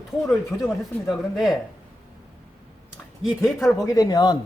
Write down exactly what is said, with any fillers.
토를 교정을 했습니다. 그런데 이 데이터를 보게 되면